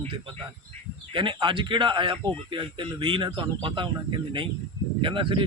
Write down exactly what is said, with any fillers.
ਤੇ ਪਤਾ ਨਹੀਂ। ਕਹਿੰਦੇ ਅੱਜ ਕਿਹੜਾ ਆਇਆ ਭੋਗ ਤੇ, ਅੱਜ ਤੇ ਨਵੀਨ ਹੈ ਤੁਹਾਨੂੰ ਪਤਾ ਹੋਣਾ। ਕਹਿੰਦੇ ਨਹੀਂ। ਕਹਿੰਦਾ ਫਿਰ